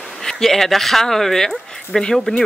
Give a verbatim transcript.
Ja, daar gaan we weer. Ik ben heel benieuwd.